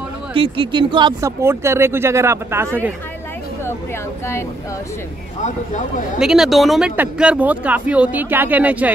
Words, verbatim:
कि, कि किनको आप सपोर्ट कर रहे हैं, कुछ अगर आप बता सके। प्रियंका एंड शिव, लेकिन दोनों में टक्कर बहुत काफी होती है, क्या कहना चाहिए?